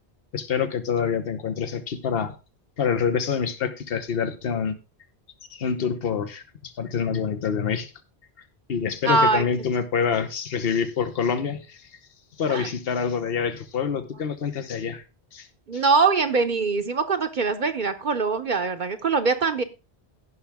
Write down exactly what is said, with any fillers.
Espero que todavía te encuentres aquí para, para el regreso de mis prácticas y darte un, un tour por las partes más bonitas de México. Y espero Ay, que también tú me puedas recibir por Colombia para visitar algo de allá de tu pueblo. ¿Tú qué me cuentas de allá? No, bienvenidísimo cuando quieras venir a Colombia. De verdad que Colombia también.